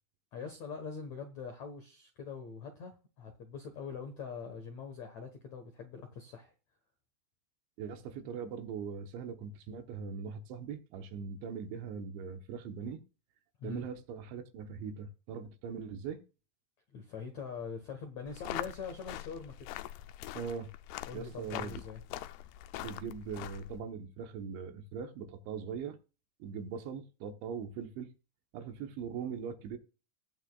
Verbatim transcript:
يا لا لازم بجد حوش كده وهاتها، هتتبسط قوي لو انت جيماوي زي حالاتي كده وبتحب الاكل الصحي. يا اسطى في طريقه برضو سهله كنت سمعتها من واحد صاحبي علشان تعمل بيها الفراخ البانيه. تعملها يا امم اسطى حاجه اسمها فاهيتا، تعرف بتتعمل ازاي؟ الفاهيتا الفراخ البانيه صح، اللي هي شبه الشاورما كده. اه قول يا لي، طب بتعمل اسطى ازاي؟ بتجيب آه، طبعا الفراخ الفراخ بتقطعها صغير، وتجيب بصل تقطعه وفلفل. عارف الفلفل الرومي اللي هو الكبير؟